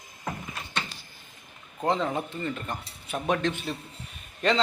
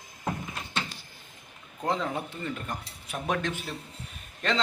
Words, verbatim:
குழந்தை நல்லா தூங்கிட்டு இருக்கான். Supper deep sleep. ஏன்னா